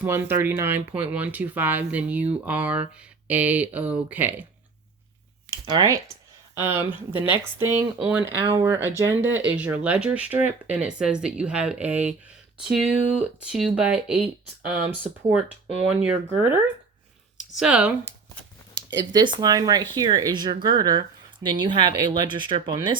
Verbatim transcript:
one thirty-nine point one two five, then you are a-okay. All right. Um, the next thing on our agenda is your ledger strip, and it says that you have a two two by eight um, support on your girder. So if this line right here is your girder, then you have a ledger strip on this